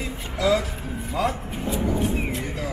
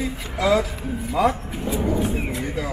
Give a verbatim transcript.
Atmak.